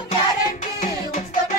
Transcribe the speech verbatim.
guarantee